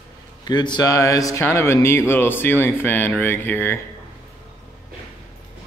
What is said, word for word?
Good size, kind of a neat little ceiling fan rig here.